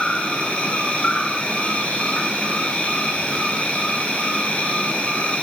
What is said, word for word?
(no speech)